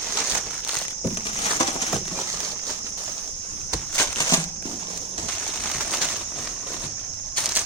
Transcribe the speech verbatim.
(no speech)